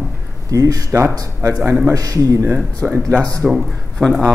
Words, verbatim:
die Stadt als eine Maschine zur Entlastung von Arbeit